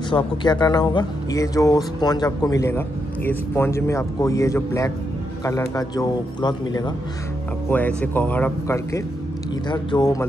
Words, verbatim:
सो आपको क्या करना होगा, ये जो स्पॉन्ज आपको मिलेगा, ये स्पॉन्ज में आपको ये जो ब्लैक कलर का जो क्लॉथ मिलेगा, आपको ऐसे कवर अप करके इधर जो